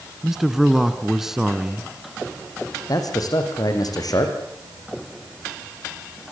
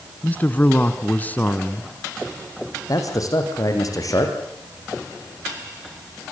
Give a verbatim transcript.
Mister Verloc was sorry. That's the stuff, cried Mister Sharp.